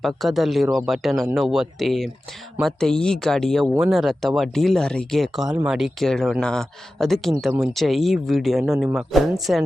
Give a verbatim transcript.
ಪಕ್ಕದಲ್ಲಿರುವ ಬಟನನ್ನು ಒತ್ತಿ. ಮತ್ತು ಈ ಗಾಡಿಯ ಓನರ್ ಅಥವಾ ಡೀಲರಿಗೆ ಕಾಲ್ ಮಾಡಿ ಕೇಳೋಣ. ಅದಕ್ಕಿಂತ ಮುಂಚೆ ಈ ವಿಡಿಯೋನು ನಿಮ್ಮ ಫ್ರೆಂಡ್ಸ್ ಆ್ಯಂಡ್